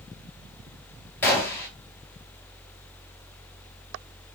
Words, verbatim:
(no speech)